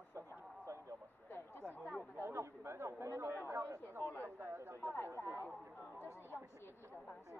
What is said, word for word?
对，就是在我们的我们名字上面写是，后来才就是用协议的方式